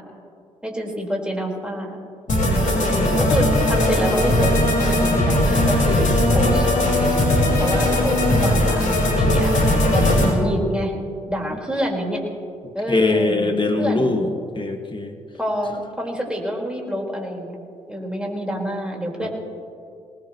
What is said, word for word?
agency budget of uh something likeยินไงด่าเพื่อนอย่างเงี้ยเออเดลูลูโอเคโอเคพอพอมีสติก็ต้องรีบลบอะไรอย่างเงี้ยเออไม่งั้นมีดราม่าเดี๋ยวเพื่อน